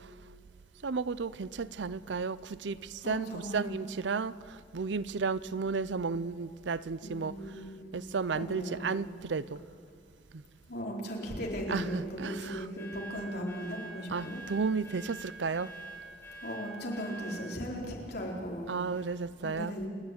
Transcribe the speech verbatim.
써먹어도 괜찮지 않을까요? 굳이 비싼 보쌈김치랑 무김치랑 주문해서 먹는다든지 뭐 애써 만들지 않더라도. 어, 엄청 기대되는 볶음밥 만들고 싶어요. 아, 도움이 되셨을까요? 어, 엄청 도움이 됐어요. 새로운 팁도 알고. 아, 그러셨어요? 네.